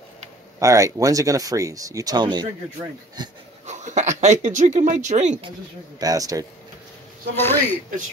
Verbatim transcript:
All right, when's it gonna freeze? You tell I'll just me. Drink your drink. You're drinking my drink. I'm just drinking. Bastard. So Marie, it's